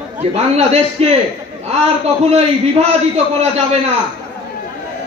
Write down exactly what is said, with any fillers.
যে বাংলাদেশকে আর কখনোই বিভাজিত করা যাবে না।